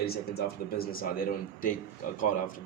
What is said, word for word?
thirty seconds after the business hour, they don't take a call after